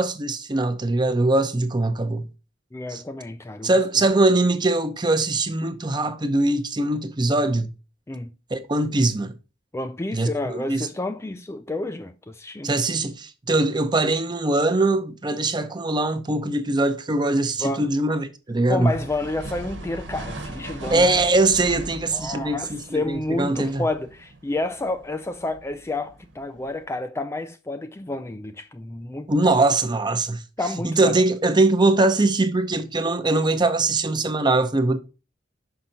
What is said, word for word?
gosto desse final, tá ligado? Eu gosto de como acabou. É, também, cara. Eu Sabe, gostei. sabe um anime que eu, que eu assisti muito rápido e que tem muito episódio? Hum. É One Piece, mano. One Já Piece, ah, assistiu eu One Piece? assisto One Piece até hoje, velho. Tô Você assistindo. assiste? Então, eu parei em um ano pra deixar acumular um pouco de episódio, porque eu gosto de assistir tudo Van... de uma vez, tá Pô, ligado? mas Wanda já saiu inteiro, cara. Assiste Wanda. É, eu sei, eu tenho que assistir, eu tenho que Nossa, assistir, é eu tenho que pegar um muito tempo. foda. E essa, essa, sa- esse arco que tá agora, cara, tá mais foda que Wanda ainda. Tipo, muito foda. Nossa, nossa. Tá muito Então, eu foda. tenho que, eu tenho que voltar a assistir, por quê? Porque eu não, eu não aguentava assistir no semanal. Eu falei, vou